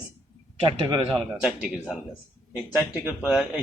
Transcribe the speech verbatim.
চারটে করে ঝাল গাছ, চারটে করে ঝাল গাছ। এই চারটে করে